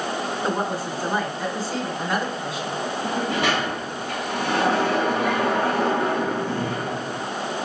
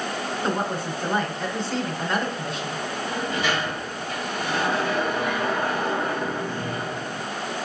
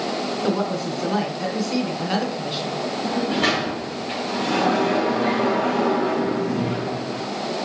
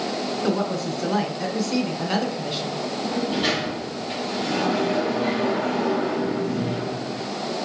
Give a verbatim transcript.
So what was his delay at receiving another commission?